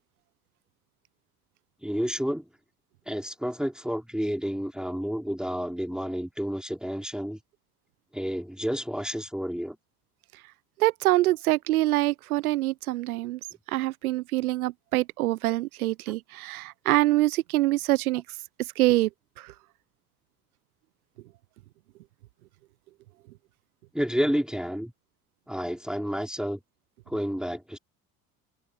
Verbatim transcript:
You should. It's perfect for creating a mood without demanding too much attention. It just washes over you. That sounds exactly like what I need sometimes. I have been feeling a bit overwhelmed lately, and music can be such an ex- escape. It really can. I find myself going back to